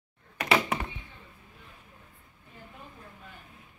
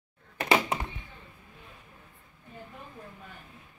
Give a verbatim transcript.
(no speech)